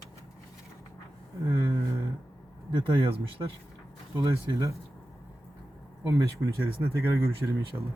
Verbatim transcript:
Ee, detay yazmışlar. Dolayısıyla on beş gün içerisinde tekrar görüşelim inşallah.